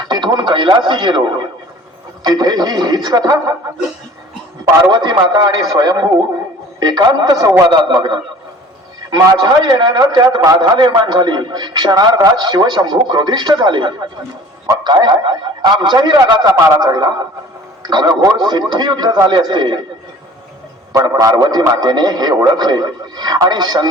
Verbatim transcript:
तिथून कैलासी गेलो, तिथेही हीच कथा. पार्वती माता आणि स्वयंभू एकांत संवादात मग्न. माझ्या येण्यानं त्यात बाधा निर्माण झाली. क्षणार्धात शिवशंभू क्रोधिष्ठ झाले. मग काय, आमच्याही रागाचा पारा चढला. घनघोर सिद्धी युद्ध झाले असते. पण पार्वती मातेने हे ओळखले आणि